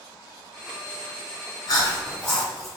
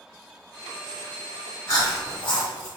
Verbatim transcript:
(no speech)